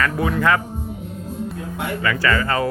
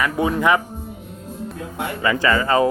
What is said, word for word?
งานบุญครับหลังจากเอา